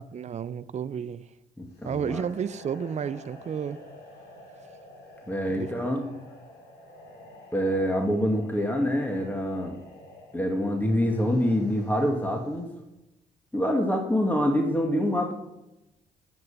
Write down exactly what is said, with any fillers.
Não, nunca ouvi. Ah, Então, eu já ouvi sobre, mas nunca é, ouvi falar. então é, a bomba nuclear, né, era, era uma divisão de, de vários átomos. De vários átomos não, a divisão de um átomo